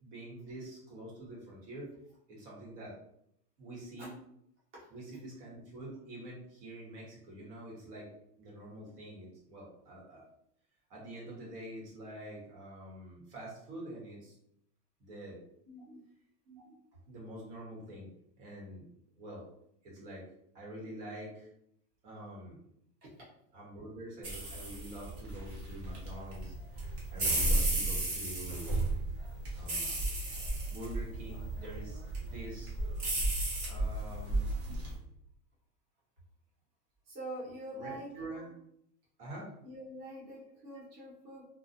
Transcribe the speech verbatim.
being this close to the frontier, it's something that we see we see this kind of food even here in Mexico. You know, it's like the normal thing. It's well, uh, uh, at the end of the day, it's like um, fast food, and it's the the most normal thing. And well, it's like I really like um, hamburgers. I, I really love to go to McDonald's. I really love to go to um, Burger King. There is this um, So you like restaurant. Uh huh. you like the culture food